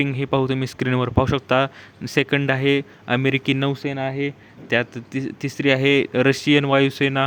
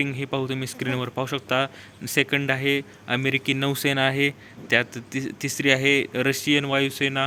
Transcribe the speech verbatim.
हे पाहू तुम्ही स्क्रीनवर पाहू शकता. सेकंड आहे अमेरिकी नौसेना आहे. त्यात ति तिसरी आहे रशियन वायुसेना.